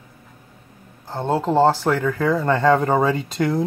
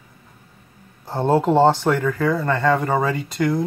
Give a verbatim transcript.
a local oscillator here, and I have it already tuned.